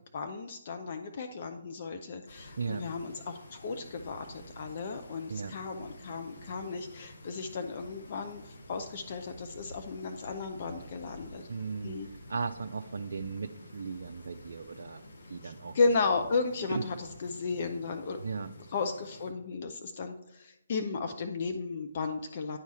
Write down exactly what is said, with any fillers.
Band dann dein Gepäck landen sollte. Und Ja. wir haben uns auch tot gewartet alle und es Ja. kam und kam und kam nicht, bis sich dann irgendwann rausgestellt hat, das ist auf 'nem ganz anderen Band gelandet. Mhm. Mhm. Ah, es waren auch von den Mitgliedern bei dir oder die dann auch Genau, irgendjemand hat es gesehen dann oder Ja. rausgefunden. Das ist dann eben auf dem Nebenband gelandet.